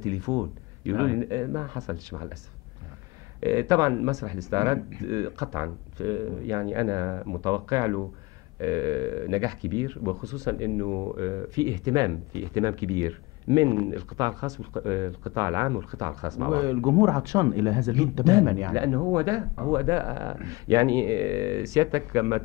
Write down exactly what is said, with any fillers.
تليفون يقولوا لي ما حصلش مع الأسف. طبعا مسرح الاستعراض قطعا يعني أنا متوقع له نجاح كبير، وخصوصا أنه في اهتمام في اهتمام كبير من القطاع الخاص والقطاع العام والقطاع الخاص مع بعض. والجمهور عطشان إلى هذا الفيلم تماما يعني، لأن هو ده هو ده يعني سيادتك لما